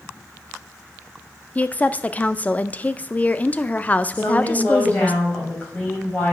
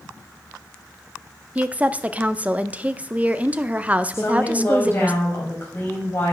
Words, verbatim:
He accepts the counsel and takes Lear into her house without disclosing her.